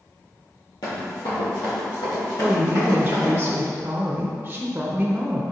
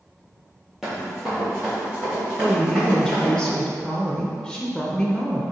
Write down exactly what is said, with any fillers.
Lazy, when Teresa would call him, she brought me home.